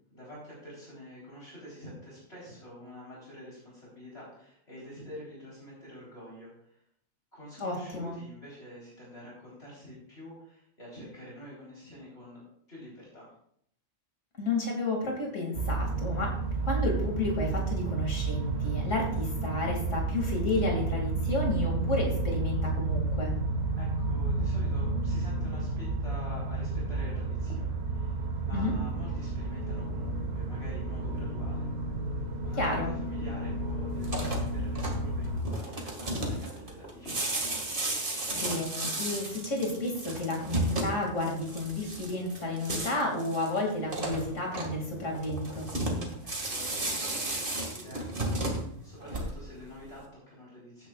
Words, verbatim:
Davanti a persone conosciute si sente spesso una maggiore responsabilità e il desiderio di trasmettere orgoglio. Con Ottimo. sconosciuti invece si tende a raccontarsi di più e a cercare nuove connessioni con più libertà. Non ci avevo proprio pensato, ma quando il pubblico è fatto di conoscenti, l'artista resta più fedele alle tradizioni oppure sperimenta comunque? Ecco, di solito si sente una spinta a rispettare le tradizioni, ma Mhm. molti sperimentano comunque, magari in modo graduale. Una Chiaro. domanda familiare può addirittura rendere nuove forme di comunicazione al di là delle radici. Bene, ti succede spesso che la comunità guardi con diffidenza le novità o a volte la curiosità prende il sopravvento? Ecco, sì, succede, soprattutto se le novità toccano tradizioni